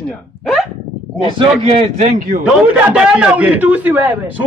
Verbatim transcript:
It's okay, thank you. Don't come back here again.